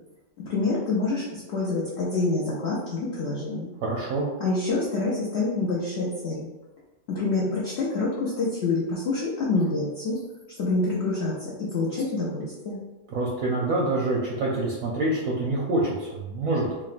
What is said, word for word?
Например, ты можешь использовать отдельные закладки или приложения. Хорошо. А еще старайся ставить небольшие цели. Например, прочитай короткую статью или послушай одну лекцию, чтобы не перегружаться и получать удовольствие. Просто иногда даже читать или смотреть что-то не хочется. Может